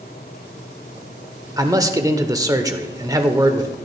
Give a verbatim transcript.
I must get into the surgery and have a word with him.